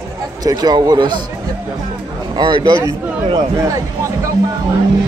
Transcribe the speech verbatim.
Take y'all with us. All right, Dougie.